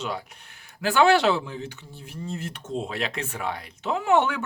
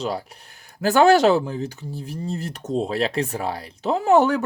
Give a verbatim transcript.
жаль. Не залежали ми від, ні, ні від кого, як Ізраїль, то могли б